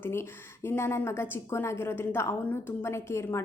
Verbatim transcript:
ನಿನ್ನ ನನ್ನ ಮಗ ಚಿಕ್ಕವನಾಗಿರೋದ್ರಿಂದ ಅವನು ತುಂಬಾ ಕೇರ್ ಮಾಡ್ತಾನೆ.